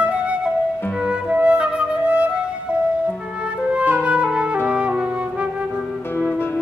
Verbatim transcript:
(no speech)